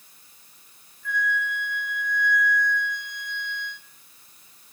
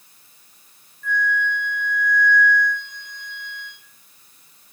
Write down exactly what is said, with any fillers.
(no speech)